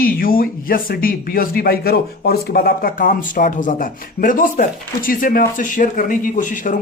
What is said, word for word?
U S D B S D by करो और उसके बाद आपका काम स्टार्ट हो जाता है। मेरे दोस्त कुछ चीजें मैं आपसे शेयर करने की कोशिश करूंगा।